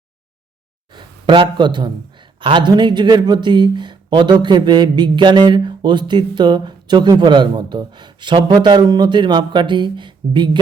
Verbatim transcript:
প্রাককথন। আধুনিক যুগের প্রতি পদক্ষেপে বিজ্ঞানের অস্তিত্ব চোখে পড়ার মতো। সভ্যতার উন্নতির মাপকাঠি বিজ্ঞান